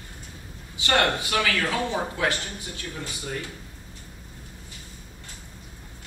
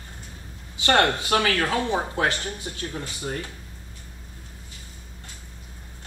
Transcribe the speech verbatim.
So, some of your homework questions that you're going to see.